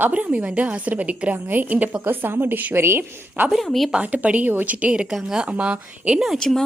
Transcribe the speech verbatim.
அபிராமி வந்து ஆசீர்வதிக்கிறாங்க. இந்த பக்கம் சாமுண்டீஸ்வரி அபிராமியை பாட்டுப்படி யோசிச்சுட்டே இருக்காங்க. அம்மா என்ன ஆச்சுமா